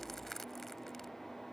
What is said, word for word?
(no speech)